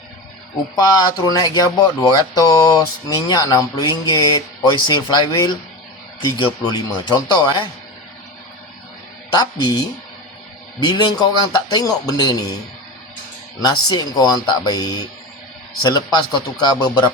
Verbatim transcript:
Upah turun naik gearbox dua ratus, minyak enam puluh ringgit, oil seal flywheel tiga puluh lima. Contoh eh. Tapi bila kau orang tak tengok benda ni, nasib kau orang tak baik. Selepas kau tukar beberapa